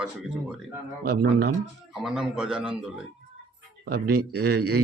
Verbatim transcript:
কিছু করি। আপনার নাম? আমার নাম গজানন্দ দোলাই। আপনি এই